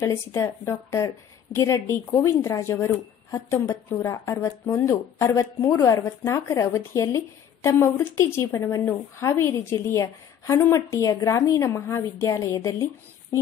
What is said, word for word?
ಗಳಿಸಿದ ಡಾಕ್ಟರ್ ಗಿರಡ್ಡಿ ಗೋವಿಂದರಾಜ್ ಅವರು ಹತ್ತೊಂಬತ್ತು ನೂರ ಅರವತ್ತೊಂದು ಅರವತ್ಮೂರು ಅರವತ್ನಾಲ್ಕರ ಅವಧಿಯಲ್ಲಿ ತಮ್ಮ ವೃತ್ತಿ ಜೀವನವನ್ನು ಹಾವೇರಿ ಜಿಲ್ಲೆಯ ಹನುಮಟ್ಟಿಯ ಗ್ರಾಮೀಣ ಮಹಾವಿದ್ಯಾಲಯದಲ್ಲಿ